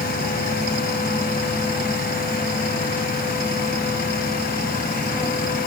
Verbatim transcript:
(no speech)